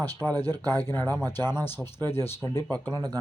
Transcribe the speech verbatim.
Astrologer Kakinada. మా channel subscribe చేసుకోండి. పక్కన